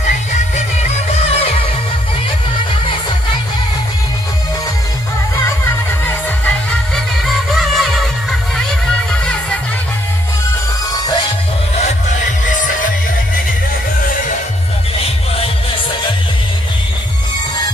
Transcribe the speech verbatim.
(no speech)